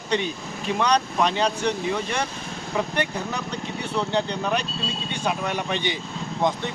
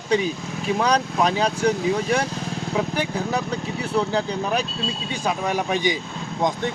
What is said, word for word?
तरी किमान पाण्याचं नियोजन प्रत्येक धरणातनं किती सोडण्यात येणार आहे, तुम्ही किती साठवायला पाहिजे वास्तविक